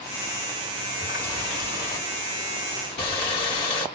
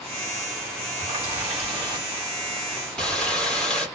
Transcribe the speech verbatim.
(no speech)